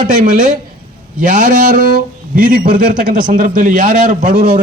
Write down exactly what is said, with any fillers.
ಟೈಮಲ್ಲಿ ಯಾರ್ಯಾರು ಬೀದಿಗೆ ಬರ್ದಿರ್ತಕ್ಕಂಥ ಸಂದರ್ಭದಲ್ಲಿ ಯಾರ್ಯಾರು ಬಡವರು